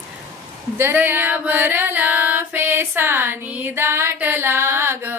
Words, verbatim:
दर्या भरला फेसानी दाटला ग